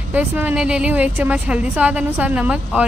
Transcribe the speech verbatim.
तो इसमें मैंने ले ली हूँ एक चम्मच हल्दी, स्वाद अनुसार नमक और